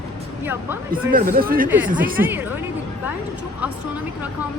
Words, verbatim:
Ya bana İsim göre vermeden söyleyebilirsin. Hayır hayır öyle değil. Bence çok astronomik rakamlar